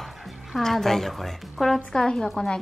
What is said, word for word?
ハード。硬いよこれ。これを使う日は来ない